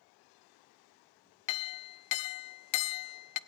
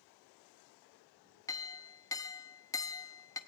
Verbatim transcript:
(no speech)